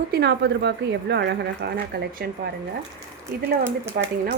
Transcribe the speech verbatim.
நூற்றி நாற்பது ரூபாய்க்கு எவ்வளோ அழகழகான கலெக்ஷன் பாருங்கள். இதில் வந்து இப்போ பார்த்தீங்கன்னா